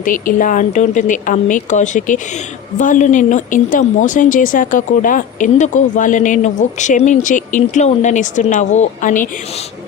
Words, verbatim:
ఇలా అంటూ ఉంటుంది. అమ్మి కౌశికి, వాళ్ళు నిన్ను ఇంత మోసం చేశాక కూడా ఎందుకు వాళ్ళని నువ్వు క్షమించి ఇంట్లో ఉండనిస్తున్నావు అని